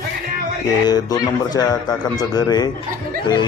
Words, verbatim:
हे दोन नंबरच्या काकांचं घर आहे.